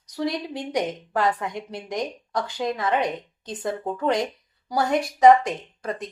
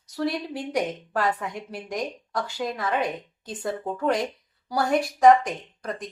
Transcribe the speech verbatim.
Sunil Minde, Balasaheb Minde, Akshay Narale, Kisan Kothule, Mahesh Date, Pratik